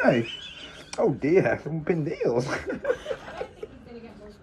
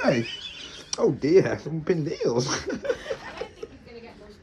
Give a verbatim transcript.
Hey. Oh dear, some pin deals.